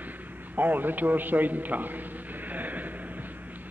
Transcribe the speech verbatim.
only to a certain time.